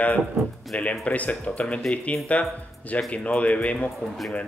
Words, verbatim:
de la empresa es totalmente distinta, ya que no debemos cumplimentar